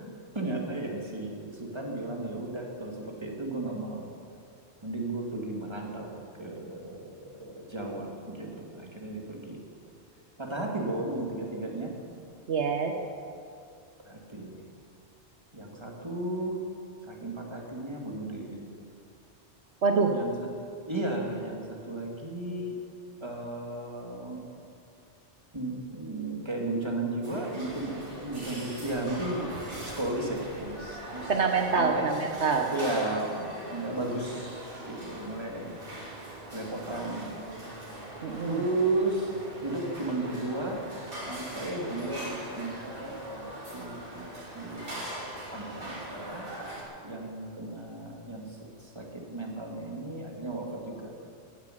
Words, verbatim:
Ternyata ya si Sultan bilang ya udah kalau seperti itu gue nggak mau, mending gue pergi merantau ke Jawa gitu. Akhirnya dia pergi. Patah hati dong tiga-tiganya. Yes. Patah hati. Yang satu saking patah hatinya bunuh diri. Waduh. Yang satu, iya, yang satu lagi uh, kayak guncangan jiwa, ya psikologis ya. Kena mental, kena mental. Iya, nggak bagus. Repotan. Terus itu cuma berdua sampai dia yang kena yang sakit mentalnya ini akhirnya wafat juga.